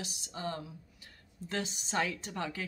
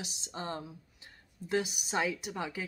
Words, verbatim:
this um, this site about getting